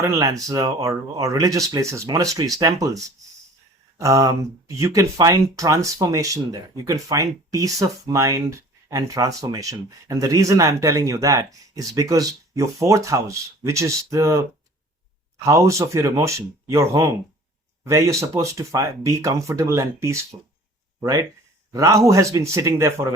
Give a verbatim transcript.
foreign lands uh, or, or religious places, monasteries, temples, um, you can find transformation there. You can find peace of mind and transformation. And the reason I'm telling you that is because your fourth house, which is the house of your emotion, your home, where you're supposed to fi- be comfortable and peaceful, right? Rahu has been sitting there for a